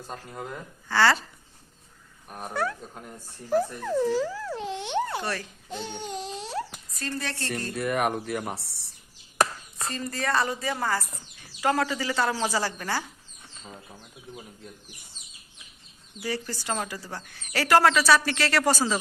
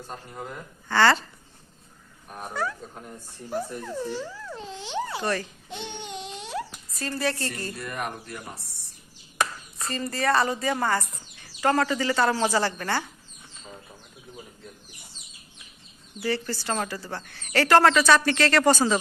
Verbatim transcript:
চাটনি হবে আর আর এখানে সিম আছে এই যে সিম কই সিম দিয়ে কি কি সিম দিয়ে আলু দিয়ে মাছ সিম দিয়ে আলু দিয়ে মাছ টমেটো দিলে তো আরো মজা লাগবে না হ্যাঁ টমেটো দিব না দুই পিস দুই পিস টমেটো দিবা এই টমেটো চাটনি কে কে পছন্দ